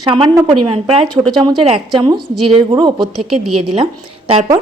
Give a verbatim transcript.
সামান্য পরিমাণ প্রায় ছোটো চামচের এক চামচ জিরের গুঁড়ো ওপর থেকে দিয়ে দিলাম। তারপর